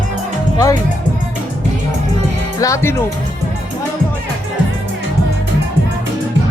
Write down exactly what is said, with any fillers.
Ay! Platinum.